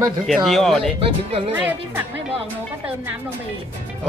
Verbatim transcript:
ไม่ถึงยี่ห้อนี้ไม่ถึงกันเลยไม่พี่ศักดิ์ไม่บอกหนูก็เติมน้ำลงไปอีก